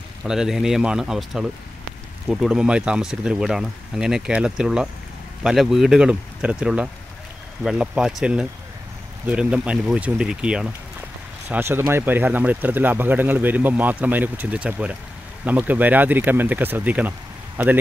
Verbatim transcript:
വളരെ ദയനീയമാണ് അവസ്ഥകൾ. കൂട്ടുകുടുംബമായി താമസിക്കുന്നൊരു വീടാണ്. അങ്ങനെ കേരളത്തിലുള്ള പല വീടുകളും ഇത്തരത്തിലുള്ള വെള്ളപ്പാച്ചലിന് ദുരന്തം അനുഭവിച്ചുകൊണ്ടിരിക്കുകയാണ്. ശാശ്വതമായ പരിഹാരം നമ്മൾ ഇത്തരത്തിലുള്ള അപകടങ്ങൾ വരുമ്പോൾ മാത്രം അതിനെക്കുറിച്ച് ചിന്തിച്ചാൽ പോരാ. നമുക്ക് വരാതിരിക്കാൻ എന്തൊക്കെ ശ്രദ്ധിക്കണം, അതല്ലെങ്കിൽ